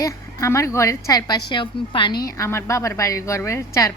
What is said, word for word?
আমার ঘরের চারপাশে পানি, আমার বাবার বাড়ির ঘরের চার